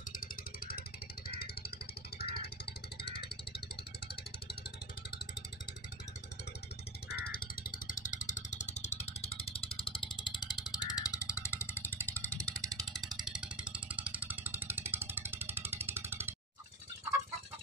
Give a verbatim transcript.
(no speech)